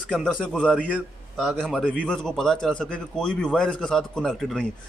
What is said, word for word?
इसके अंदर से गुजारिए ताकि हमारे व्यूअर्स को पता चल सके कि कोई भी वायरस के साथ कनेक्टेड नहीं है।